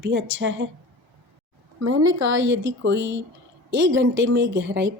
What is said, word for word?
भी अच्छा है। मैंने कहा यदि कोई एक घंटे में गहराई